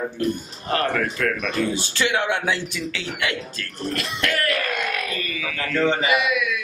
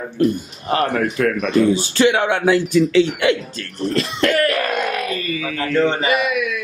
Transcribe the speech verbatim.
Anaipenda tu. Straight out at nineteen eighty. Hey! Hey!